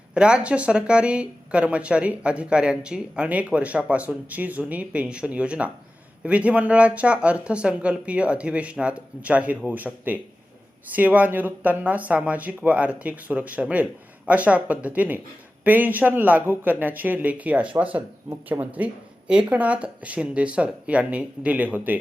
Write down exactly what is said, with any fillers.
राज्य सरकारी कर्मचारी अधिकाऱ्यांची अनेक वर्षापासूनची जुनी पेन्शन योजना विधिमंडळाच्या अर्थसंकल्पीय अधिवेशनात जाहीर होऊ शकते. सेवानिवृत्तांना सामाजिक व आर्थिक सुरक्षा मिळेल अशा पद्धतीने पेन्शन लागू करण्याचे लेखी आश्वासन मुख्यमंत्री एकनाथ शिंदे सर यांनी दिले होते.